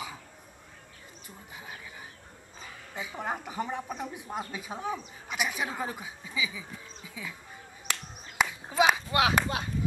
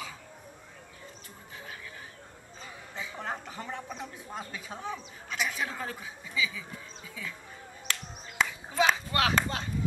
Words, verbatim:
तोरा तो हमरा पर विश्वास नहीं छल। चलू करू वाह वाह वाह।